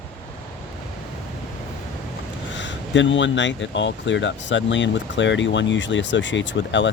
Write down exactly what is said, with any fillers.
Then one night, it all cleared up suddenly and with clarity one usually associates with L S D.